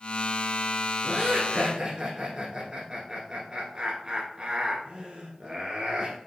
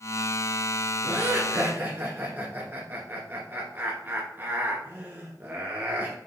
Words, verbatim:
(no speech)